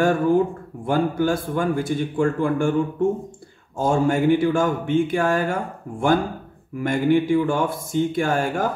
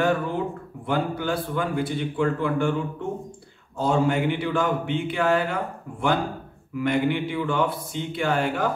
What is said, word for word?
under root one plus one which is equal to under root two, और magnitude of B क्या आएगा one, magnitude of सी क्या आएगा